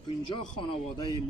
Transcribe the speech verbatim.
اینجا خانواده